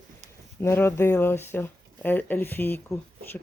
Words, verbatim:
народила ось ельфійку.